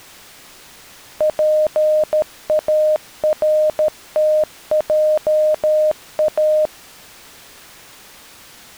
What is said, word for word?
(no speech)